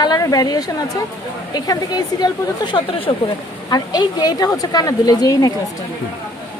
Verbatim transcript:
কালারের ভ্যারিয়েশন আছে। এখান থেকে এই সিরিয়াল পর্যন্ত সতেরোশো করে। আর এই যে এটা হচ্ছে কানের দুল, এই যে এই নেকলেসটা